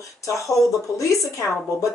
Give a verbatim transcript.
to hold the police accountable, but